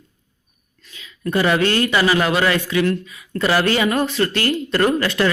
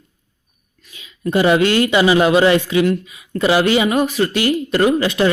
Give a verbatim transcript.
ఇంకా రవి తన lover ice cream, ఇంకా రవి అను శృతి ఇద్దరు రెస్టారెంట్